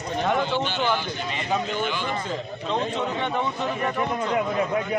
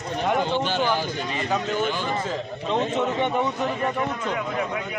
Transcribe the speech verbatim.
ચૌદસો ચૌદસો રૂપિયા ચૌદસો રૂપિયા ચૌદસો